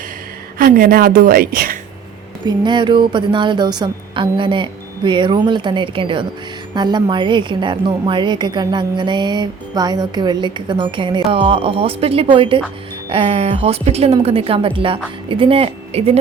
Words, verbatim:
അങ്ങനെ അതുമായി. പിന്നെ ഒരു പതിനാല് ദിവസം അങ്ങനെ റൂമിൽ തന്നെ ഇരിക്കേണ്ടി വന്നു. നല്ല മഴയൊക്കെ ഉണ്ടായിരുന്നു. മഴയൊക്കെ കണ്ട് അങ്ങനെ വായി നോക്കി വെള്ളിക്കൊക്കെ നോക്കി അങ്ങനെ ഹോസ്പിറ്റലിൽ പോയിട്ട് ഹോസ്പിറ്റലിൽ നമുക്ക് നിൽക്കാൻ പറ്റില്ല. ഇതിനെ ഇതിൻ്റെ